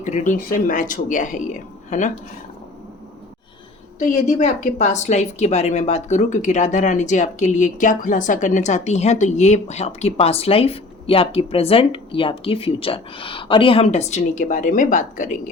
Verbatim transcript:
Reading से match हो गया है ये, है ना। तो यदि मैं आपके पास्ट लाइफ के बारे में बात करूं, क्योंकि राधा रानी जी आपके लिए क्या खुलासा करना चाहती हैं, तो ये आपकी पास्ट लाइफ या आपकी प्रेजेंट या आपकी फ्यूचर, और ये हम डेस्टिनी के बारे में बात करेंगे।